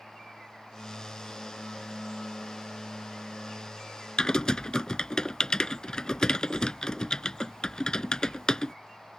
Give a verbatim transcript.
(no speech)